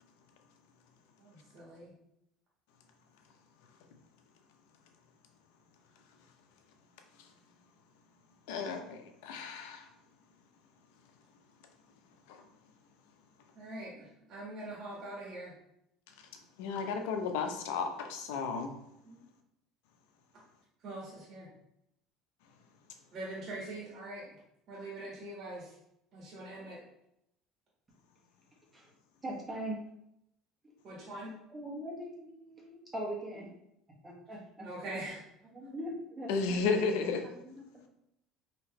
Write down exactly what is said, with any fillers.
Oh, silly. Alright. Alright, I'm gonna hop out of here. Yeah, I gotta go to the bus stop, so. Who else is here? Viv and Tracy? Alright, we're leaving it to you guys, unless you want to end it. That's fine. Which one? Oh, we can. Okay.